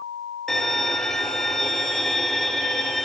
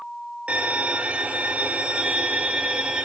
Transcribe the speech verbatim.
(no speech)